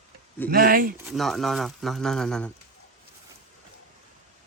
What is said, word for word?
Nej. No, no, no, no, no, no, no.